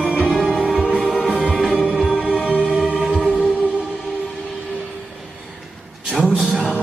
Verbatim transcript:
就像